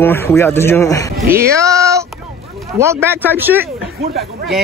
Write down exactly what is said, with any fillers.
We out this joint. Yo! Walk back type shit.